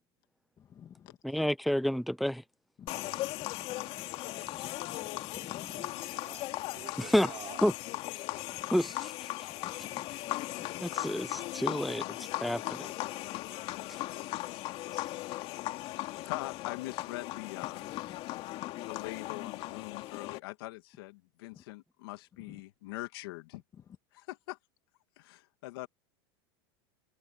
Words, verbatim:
Me and K are gonna debate. it's, it's too late. It's happening. Uh, I misread the, uh, the label on the room early. I thought it said Vincent must be nurtured. I thought.